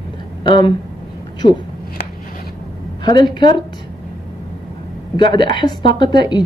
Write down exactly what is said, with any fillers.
أم شوف هذا الكرت قاعدة أحس طاقته